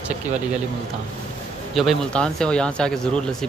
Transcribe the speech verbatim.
चक्की वाली गली मुल्तान। जो भाई मुल्तान से हो यहाँ से आके ज़रूर लस्सी